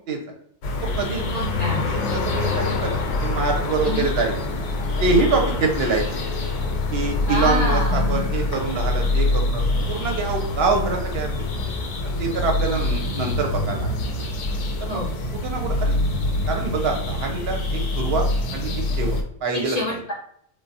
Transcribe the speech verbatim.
तेच आहे. तो कधी मार्क वगैरे जायचं तेही टॉपिक घेतलेलं आहे की इलॉन मस्क आपण हे करून राहिलं ते करून पूर्ण गाव गावभराचं घ्या ते तर आपल्याला नंतर बघायला तर कुठे ना कुठं कारण बघा कहाणीला एक सुरुवात आणि एक शेवट पाहिजे.